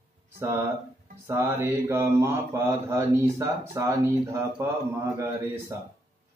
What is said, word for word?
सा सा रे ग म प ध नि सा सा नि ध प म ग रे सा।